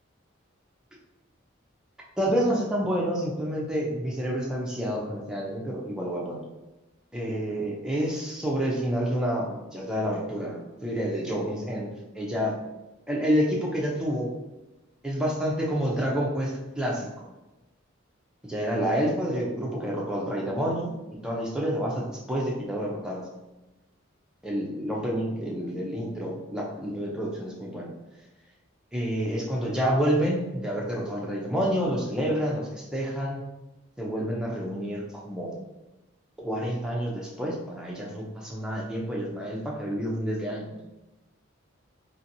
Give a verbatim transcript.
Tal vez no sea tan bueno, simplemente mi cerebro está viciado con este anime, pero igual lo voy a poner. Eh, es sobre el final de una cierta aventura, yo diría de Journey's End. Ella, el, el equipo que ella tuvo es bastante como Dragon Quest clásico. Ella era la elfa del grupo que derrotó al rey demonio, y toda la historia se basa después de que ya lo derrotaron. El, el opening, el, el intro, la, el nivel de producción es muy bueno. Eh, es cuando ya vuelven de haber derrotado al rey demonio, lo celebran, los festejan, se vuelven a reunir como cuarenta años después. Para ella no pasó nada de tiempo, ella es una elfa que ha vivido miles de años.